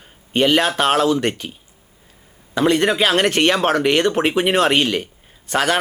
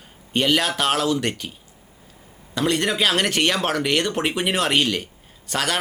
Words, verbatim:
എല്ലാ താളവും തെറ്റി. നമ്മൾ ഇതിനൊക്കെ അങ്ങനെ ചെയ്യാൻ പാടുണ്ട്. ഏത് പൊടിക്കുഞ്ഞിനും അറിയില്ലേ? സാധാരണ